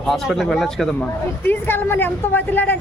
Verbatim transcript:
హాస్పిటల్కి వెళ్ళొచ్చు కదమ్మా. తీసుకెళ్ళమని ఎంత వదిలాడు.